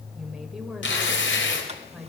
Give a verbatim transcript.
You may be worthy, my